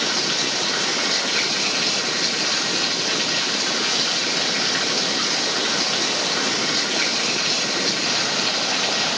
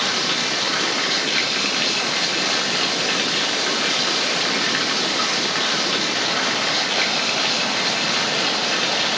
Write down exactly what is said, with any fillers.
(no speech)